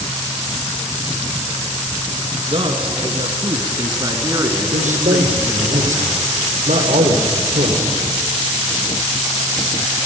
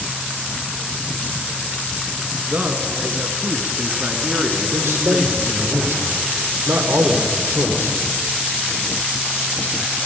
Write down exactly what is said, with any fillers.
Not a proof in Siberia demonstrated in the war. Not always, of course.